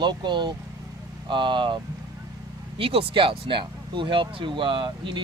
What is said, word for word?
local uh, Eagle Scouts now who help to, uh, he needs